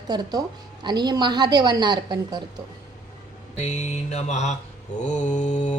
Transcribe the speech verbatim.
करतो आणि हे महादेवांना अर्पण करतो. नमः. ओ